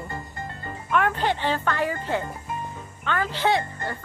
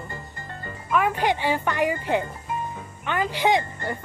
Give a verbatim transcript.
Armpit and fire pit. Armpit and